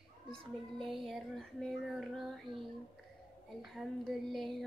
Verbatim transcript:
بسم الله الرحمن الرحيم الحمد لله